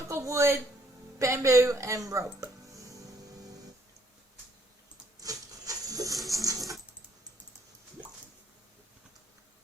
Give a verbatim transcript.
wood, bamboo, and rope.